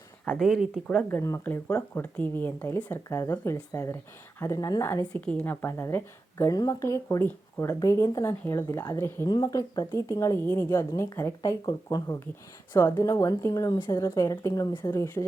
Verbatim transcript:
ಅದೇ ರೀತಿ ಕೂಡ ಗಂಡು ಮಕ್ಕಳಿಗೂ ಕೂಡ ಕೊಡ್ತೀವಿ ಅಂತ ಹೇಳಿ ಸರ್ಕಾರದವ್ರು ತಿಳಿಸ್ತಾ ಇದ್ದಾರೆ. ಆದರೆ ನನ್ನ ಅನಿಸಿಕೆ ಏನಪ್ಪ ಅಂತಂದರೆ ಗಂಡು ಮಕ್ಕಳಿಗೆ ಕೊಡಿ, ಕೊಡಬೇಡಿ ಅಂತ ನಾನು ಹೇಳೋದಿಲ್ಲ. ಆದರೆ ಹೆಣ್ಮಕ್ಳಿಗೆ ಪ್ರತಿ ತಿಂಗಳು ಏನಿದೆಯೋ ಅದನ್ನೇ ಕರೆಕ್ಟಾಗಿ ಕೊಡ್ಕೊಂಡು ಹೋಗಿ. ಸೊ ಅದನ್ನು ಒಂದು ತಿಂಗಳು ಮಿಸ್ ಆದರೂ ಅಥವಾ ಎರಡು ತಿಂಗಳು ಮಿಸ್ ಆದರೂ ಎಷ್ಟು